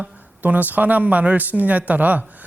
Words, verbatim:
또는 선한 마늘 심느냐에 따라